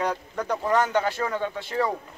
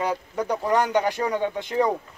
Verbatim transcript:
dadda quraan dhaqasho na dartashiyo